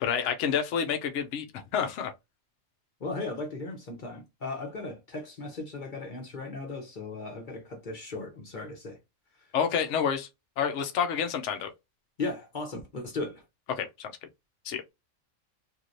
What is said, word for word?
but I, I can definitely make a good beat. Well, hey, I'd like to hear him sometime. Uh, I've got a text message that I got to answer right now, though, so uh, I've got to cut this short. I'm sorry to say. Okay, no worries. All right, let's talk again sometime, though. Yeah, awesome. Let's do it. Okay, sounds good. See you.